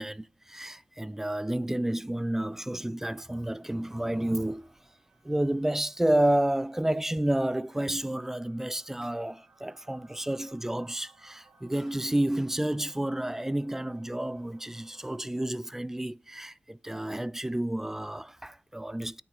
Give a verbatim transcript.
and and uh, LinkedIn is one uh, social platform that can provide you the, the best uh, connection uh, requests or uh, the best uh, platform to search for jobs. You get to see, you can search for uh, any kind of job, which is it's also user friendly. It uh, helps you to uh, you know, understand